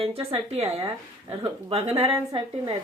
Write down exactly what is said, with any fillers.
त्यांच्यासाठी आहे, बघणाऱ्यांसाठी नाही.